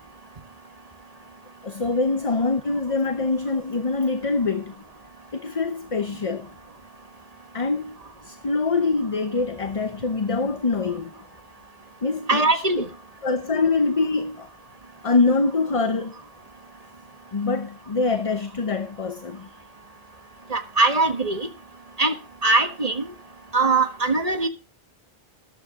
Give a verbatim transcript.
So when someone gives them attention, even a little bit, it feels special, and slowly they get attached without knowing. Means I each agree. person will be unknown to her, but they attach to that person. Yeah, I agree. And I think uh, another reason